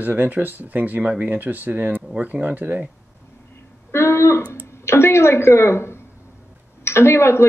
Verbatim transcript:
of interest, things you might be interested in working on today? Mm, I'm thinking like, uh, I'm thinking about like